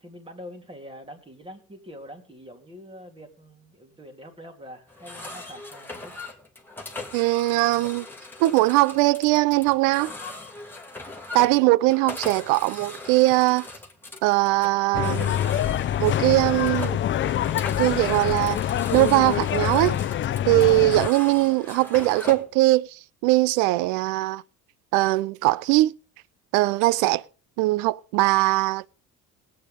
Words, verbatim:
Thì mình ban đầu mình phải đăng ký như đăng như kiểu đăng ký giống như việc tuyển để học đại học rồi à? Hay là phải ừ, Phúc muốn học về kia ngành học nào? Tại vì một ngành học sẽ có một cái uh, một cái um, cái gọi là đầu vào khác nhau ấy. Thì giống như mình học bên giáo dục thì mình sẽ uh, uh, có thi uh, và sẽ um, học ba